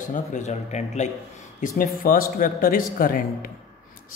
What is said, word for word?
of resultant, like इसमें first vector is current,